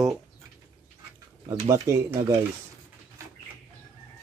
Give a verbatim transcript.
nagbati na guys.